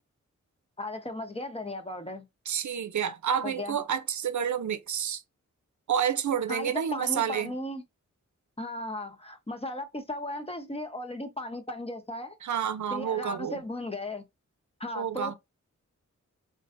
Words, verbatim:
आधा चम्मच गया धनिया पाउडर। ठीक है, अब हो इनको गया। अच्छे से कर लो मिक्स। ऑयल छोड़ हाँ देंगे ना एकदम ये पानी मसाले। पानी। हाँ हाँ, मसाला पिसा हुआ है ना, तो इसलिए ऑलरेडी पानी पानी जैसा है, हाँ हाँ, तो ये होगा आराम वो। से भुन गए। हाँ होगा। तो